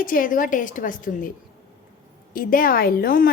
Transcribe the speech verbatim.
చేదుగా టేస్ట్ వస్తుంది. ఇదే ఆయిల్లో